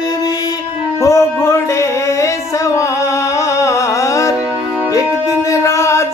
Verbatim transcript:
हो घोड़े सवार। एक दिन राज